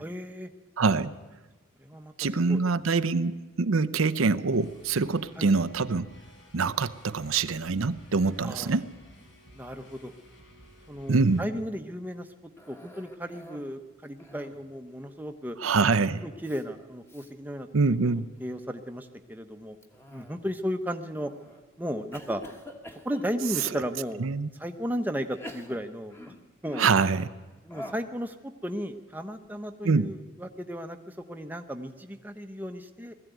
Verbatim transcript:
へえ。はい。それはまた自分すごい。がダイビング経験をすることっはい。ていうのは多分なかったかもしれないなって思ったんですああ、ね。なるほど。その、ダイビンうん。グで有名なスポット、ほんとにカリブカリブ海のもうものすごくすごいはい。綺麗なあの宝石のようなとうんうころとも形ん。容されてましたけれども、うん、ほんとにそういう感じの、もうなんか、そこでダイビングしたらそうですもうね。最高なんじゃないかっていうぐらいの、もはい。う、もう最高のスポットにたまたまといううん。わけではなく、そこになんか導かれるようにして